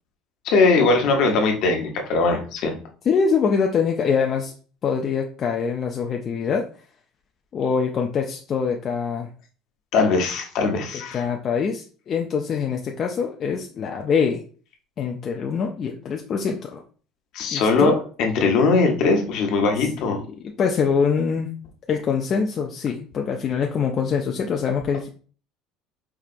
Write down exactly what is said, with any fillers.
Sí, igual es una pregunta muy técnica, pero bueno, sí. Sí, es un poquito técnica y además podría caer en la subjetividad o el contexto de cada, Tal vez, tal vez. de cada país. Entonces, en este caso es la B, entre el uno y el tres por ciento. Solo ¿Listo? entre el uno y el tres, pues es muy bajito. Sí, pues según el consenso, sí, porque al final es como un consenso, ¿cierto? Sabemos que